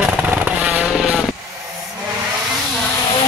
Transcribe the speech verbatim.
(no speech)